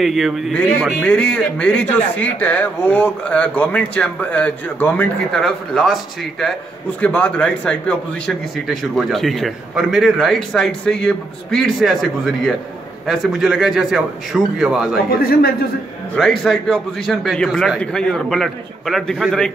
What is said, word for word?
ये मेरी मेरी मेरी जो सीट है वो गवर्नमेंट चैम्बर गवर्नमेंट की तरफ लास्ट सीट है, उसके बाद राइट साइड पे अपोजिशन की सीटें शुरू हो जाती हैं और मेरे राइट साइड से ये स्पीड से ऐसे गुजरी है, ऐसे मुझे लगा जैसे शू की आवाज आई है। राइट साइड पे अपोजिशन पे ब्लड दिखाइए और ब्लड ब्लड दिखा जरा।